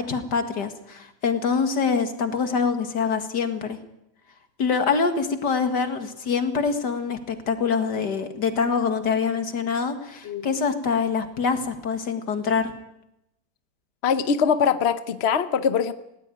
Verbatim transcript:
hechas patrias. Entonces tampoco es algo que se haga siempre. Lo, algo que sí podés ver siempre son espectáculos de, de tango, como te había mencionado, que eso hasta en las plazas podés encontrar. Ay, y como para practicar, porque por ejemplo,